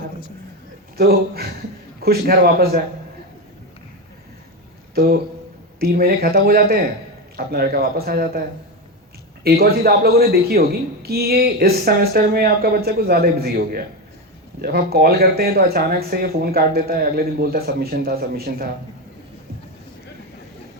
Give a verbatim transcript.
तो खुश घर वापस जाए। तो तीन महीने खत्म हो जाते हैं, अपना लड़का वापस आ जाता है। एक और चीज़ आप लोगों ने देखी होगी कि ये इस सेमेस्टर में आपका बच्चा कुछ ज़्यादा बिजी हो गया। जब आप कॉल करते हैं तो अचानक से ये फ़ोन काट देता है, अगले दिन बोलता है सबमिशन था सबमिशन था।